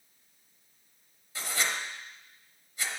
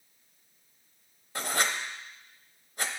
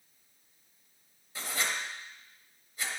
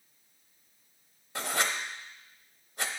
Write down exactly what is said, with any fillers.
(no speech)